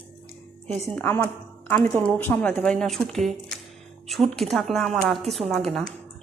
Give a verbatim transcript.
এই আমার আমি তো লোভ সামলাতে পারি না। শুটকি শুটকি থাকলে আমার আর কিছু লাগে না,